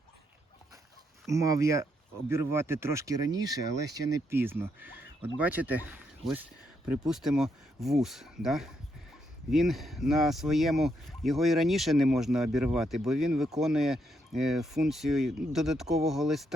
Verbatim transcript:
мав я обірвати трошки раніше, але ще не пізно. От бачите, ось, припустимо, вус, да? Він на своєму, його і раніше не можна обірвати, бо він виконує функцію додаткового листа.